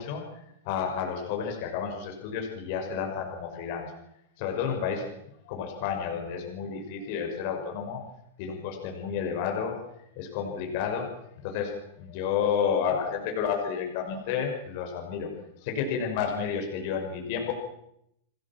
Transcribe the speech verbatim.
mucho a, a los jóvenes que acaban sus estudios y ya se lanzan como freelance. Sobre todo en un país como España, donde es muy difícil el ser autónomo, tiene un coste muy elevado, es complicado. Entonces, yo a la gente que lo hace directamente los admiro. Sé que tienen más medios que yo en mi tiempo,